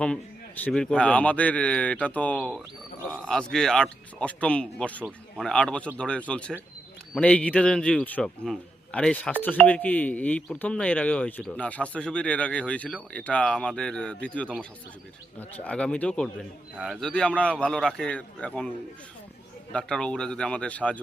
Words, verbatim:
শিবির করবেন? আমাদের এটা তো আজকে আট অষ্টম বছর, মানে আট বছর ধরে চলছে, মানে এই গীতা জয়ন্তী উৎসব। হুম। আর এই স্বাস্থ্য শিবির কি এই প্রথম না এর আগে হয়েছিল? না, স্বাস্থ্য শিবির এর আগে হয়েছিল, এটা আমাদের দ্বিতীয়তম স্বাস্থ্য শিবির। আচ্ছা, আগামীতেও করবেন? হ্যাঁ, যদি আমরা ভালো রাখে, এখন ডাক্তারবাবুরা যদি আমাদের সাহায্য